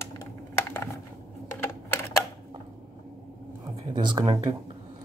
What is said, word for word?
Okay, this is connected.